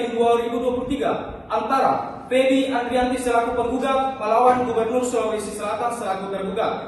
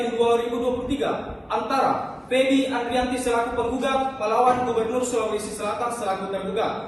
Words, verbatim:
dua ribu dua puluh tiga antara Feby Andrianti selaku penggugat melawan Gubernur Sulawesi Selatan selaku tergugat.